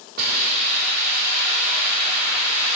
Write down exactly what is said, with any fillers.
(no speech)